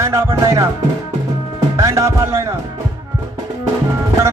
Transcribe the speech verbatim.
band ఆపండి అయినా band ఆపాలి అయినా